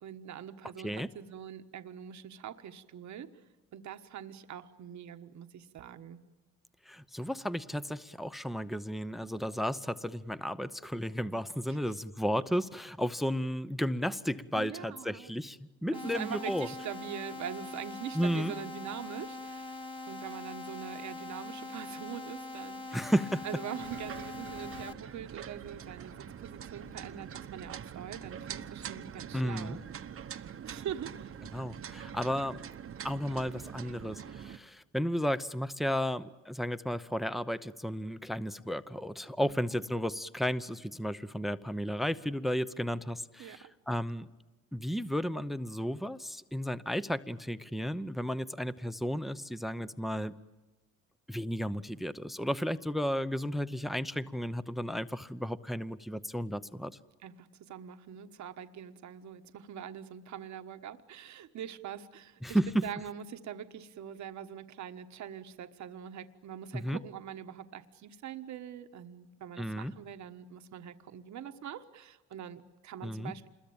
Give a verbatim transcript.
Und 'ne andere Person Okay. hatte so 'n ergonomischen Schaukelstuhl und das fand ich auch mega gut, muss ich sagen. So was habe ich tatsächlich auch schon mal gesehen. Also, da saß tatsächlich mein Arbeitskollege im wahrsten Sinne des Wortes auf so 'n Gymnastikball Ja. tatsächlich Das mitten ist im einfach richtig Büro. stabil, weil es ist eigentlich nicht stabil, Mhm. sondern dynamisch. Und wenn man dann so 'ne eher dynamische Person ist, dann also, wenn man gerne so 'n bisschen hin und her ruckelt oder so, seine Sitzposition verändert, was man ja auch soll, dann finde ich das schon ganz Mhm. schlau. Genau. Aber auch noch mal was anderes. Wenn du sagst, du machst ja, sagen wir jetzt mal, vor der Arbeit jetzt so 'n kleines Workout, auch wenn's jetzt nur was Kleines ist, wie zum Beispiel von der Pamela Reif, wie du da jetzt genannt hast. Ja. Ähm, wie würde man denn so was in seinen Alltag integrieren, wenn man jetzt eine Person ist, die, sagen wir jetzt mal, weniger motiviert ist oder vielleicht sogar gesundheitliche Einschränkungen hat und dann einfach überhaupt keine Motivation dazu hat? Einfach zusammen machen, ne? Zur Arbeit gehen und sagen: „So, jetzt machen wir alle so 'n Pamela-Workout.“ Ne, Spaß. Ich würde sagen, man muss sich da wirklich so selber so 'ne kleine Challenge setzen. Also, man halt man muss halt gucken, Mhm. ob man überhaupt aktiv sein will. Und wenn man das machen Mhm. will, dann muss man halt gucken, wie man das macht. Und dann kann man zum Mhm. Beispiel